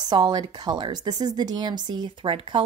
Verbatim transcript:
solid colors. This is the D M C thread color.